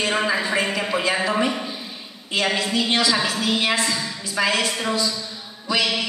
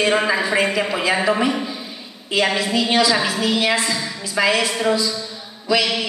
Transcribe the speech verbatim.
Estuvieron al frente apoyándome, y a mis niños, a mis niñas, mis maestros, buen